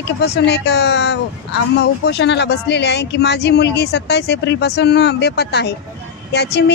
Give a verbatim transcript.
पासून एक उपोषणाला बसलेले आहे की माझी मुलगी सत्तावीस एप्रिल पासून बेपत्ता आहे. याची मी